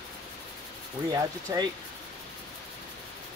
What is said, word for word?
Reagitate.